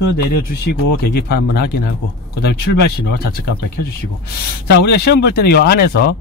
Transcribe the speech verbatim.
내려주시고 계기판 한번 확인하고 그 다음에 출발 신호 좌측 깜빡이 켜주시고, 자 우리가 시험 볼 때는 이 안에서